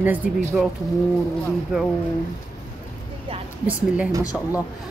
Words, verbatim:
الناس دي بيبيعوا تمور وبيبيعوا بسم الله ما شاء الله